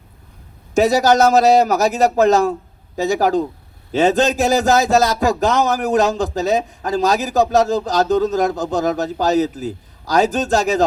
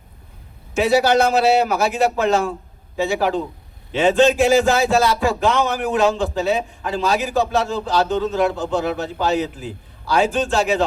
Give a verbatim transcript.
तेजे काडला मरे म्हाका कित्याक पडला तेजे काडू हे जर केले जाय जाल्यार आख्खो गांव आमी उडावन बसतले आनी मागीर कपलार हात धरून रड रडपाची पाळी येतली. आयजूच जागे